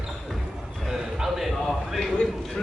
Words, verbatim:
아, 네.